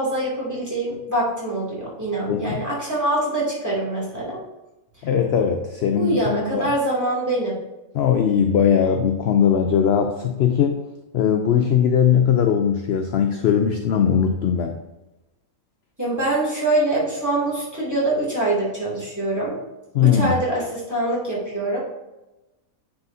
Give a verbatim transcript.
fazla yapabileceğim vaktim oluyor inan. Yani akşam altıda çıkarım mesela. Evet evet. Senin Uyuyana kadar zaman benim. o iyi bayağı bu konuda bence rahatsın. Peki e, bu işin gideri ne kadar olmuş ya? Sanki söylemiştin ama unuttum ben. Ya ben şöyle, şu an bu stüdyoda üç aydır çalışıyorum. üç Hmm. aydır asistanlık yapıyorum.